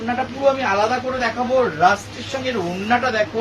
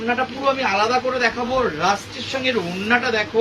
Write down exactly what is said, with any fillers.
ওড়নাটা পুরো আমি আলাদা করে দেখাবো। রাস্টের সঙ্গে ওড়নাটা দেখো,